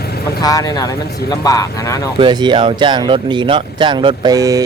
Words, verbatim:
มันค่าในน่ะมันสีลำบากนะเนาะเพื่อสิเอาจ้างรถอีกเนาะจ้างรถไป